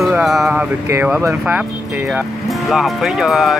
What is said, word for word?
Việt kiều ở bên Pháp thì lo học phí cho